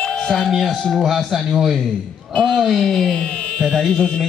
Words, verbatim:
Samia Suluhu Hassan oye! Oye! Fedha hizo zime